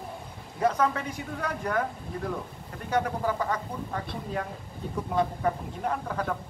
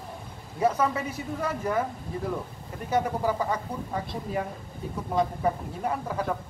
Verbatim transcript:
Nggak sampai di situ saja, gitu loh. Ketika ada beberapa akun, akun yang ikut melakukan penghinaan terhadap